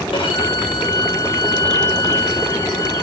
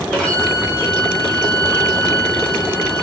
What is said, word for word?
(no speech)